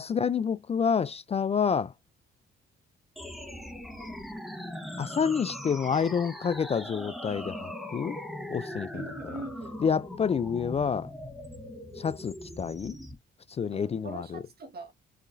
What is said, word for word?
さすがに僕は下は朝にしてもアイロンかけた状態で履く、オフィスに行くんだったら。で、やっぱり上はシャツ着たい、普通に襟のある。